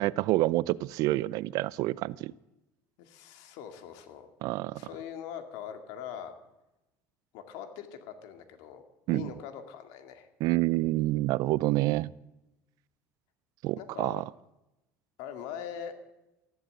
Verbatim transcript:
変えた方がもうちょっと強いよねみたいな、そういう感じ。そうそうそう。あそういうのは変わるから、まあ、変わってるっちゃ変わってるんだけど、うん、メインのカードは変わんないね。うーん、なるほどね。そうか。あれ前、